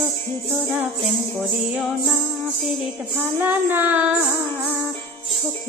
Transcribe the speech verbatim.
সখী তোরা প্রেম করিও না, পীড়িত ভালো না।